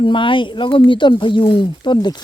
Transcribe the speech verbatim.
ต้นไม้แล้วก็มีต้นพยุงต้นตะ